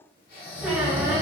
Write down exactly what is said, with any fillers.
(no speech)